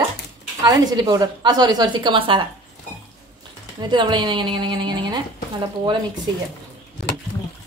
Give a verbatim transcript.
അതന്നെ chilli powder ആ sorry sorry chicken masala. എന്നിട്ട് നമ്മളിങ്ങനെ ഇങ്ങനെ ഇങ്ങനെ ഇങ്ങനെ ഇങ്ങനെ നല്ലപോലെ മിക്സ് ചെയ്യാം.